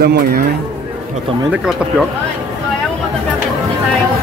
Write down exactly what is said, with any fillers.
Da manhã, hein? Olha o tamanho daquela tapioca.